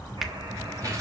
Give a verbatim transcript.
(no speech)